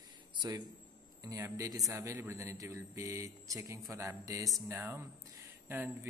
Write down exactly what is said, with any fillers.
So if any update is available, then it will be checking for updates now. And we